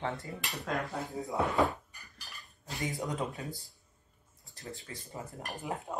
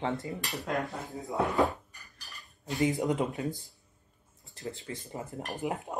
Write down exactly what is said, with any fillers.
plantain, because pear and plantain is live. And these are the dumplings. There's two extra pieces of plantain that was left out.